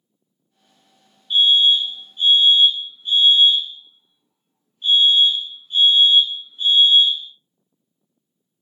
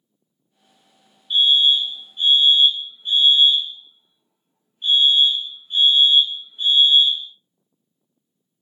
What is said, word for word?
(no speech)